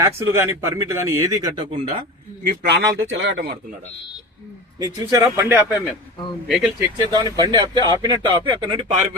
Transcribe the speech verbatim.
ట్యాక్సులు గానీ పర్మిట్లు గానీ ఏది కట్టకుండా మీ ప్రాణాలతో చెలగాటమాడుతున్నాడు. మీరు చూసారా, బండి ఆపాం మేము, వెహికల్ చెక్ చేద్దామని బండి ఆపితే ఆపినట్టు ఆపి అక్కడ నుండి పారిపోయి